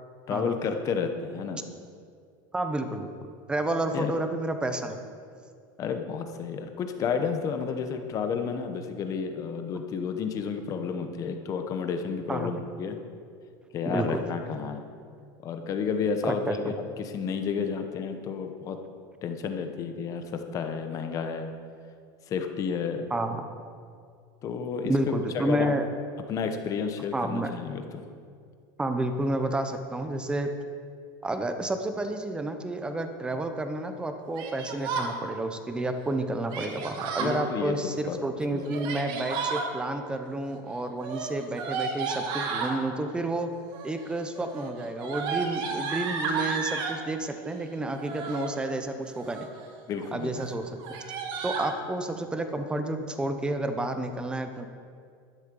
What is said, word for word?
Travel करते रहते हैं, है ना? हाँ बिल्कुल बिल्कुल, ट्रैवल और यार फोटोग्राफी मेरा पैशन है। अरे बहुत सही यार, कुछ गाइडेंस तो है, मतलब जैसे ट्रैवल में ना बेसिकली दो ती, दो तीन चीज़ों की प्रॉब्लम होती है। एक तो अकोमोडेशन की हाँ प्रॉब्लम हाँ होती है कि यार बिल्कुल। रहना कहाँ है, और कभी कभी ऐसा अच्छा होता है कि अच्छा। आप किसी नई जगह जाते हैं तो बहुत टेंशन रहती है कि यार सस्ता है महंगा है, सेफ्टी है। हाँ हाँ तो इस पे बिल्कुल कुछ बिल्कुल। अगर मैं आप अपना एक्सपीरियंस शेयर हाँ करना मैं चाहेंगे तो। हाँ बिल्कुल मैं बता सकता हूँ। जैसे अगर सबसे पहली चीज़ है ना कि अगर ट्रैवल करना है ना तो आपको पैशनेट होना पड़ेगा, उसके लिए आपको निकलना पड़ेगा बाहर। अगर ये तो आप ये तो सिर्फ बात सोचेंगे सही कि मैं बैठ के प्लान कर लूँ और वहीं से बैठे बैठे ही सब कुछ घूम लूँ, तो फिर वो एक स्वप्न हो जाएगा। वो ड्रीम ड्रीम में सब कुछ देख सकते हैं, लेकिन हकीकत में वो शायद ऐसा कुछ होगा नहीं बिल्कुल आप जैसा बिल्कुल। सोच सकते हैं। तो आपको सबसे पहले कंफर्ट जोन छोड़ के अगर बाहर निकलना है